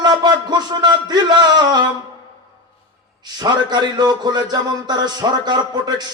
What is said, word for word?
আল্লাহ পাক ঘোষণা দিলাম, সরকারি লোক হলে যেমন তারা সরকার প্রোটেকশন